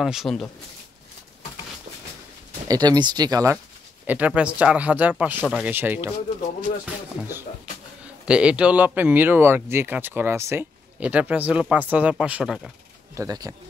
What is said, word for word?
অনেক সুন্দর, এটা মিষ্টি কালার, এটার প্রাইস চার হাজার পাঁচশো টাকা এই শাড়িটা। তো এটা হলো আপনার মিরর ওয়ার্ক দিয়ে কাজ করা আছে, এটার প্রাইস হলো পাঁচ হাজার পাঁচশো টাকা। এটা দেখেন